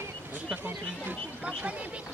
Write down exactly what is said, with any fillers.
Wiesz, taką krytykę?